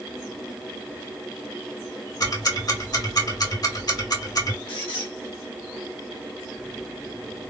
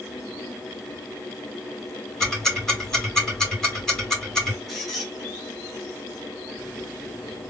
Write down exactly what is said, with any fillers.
(no speech)